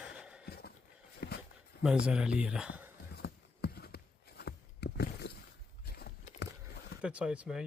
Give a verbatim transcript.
manzaralı yere. De çay içmeye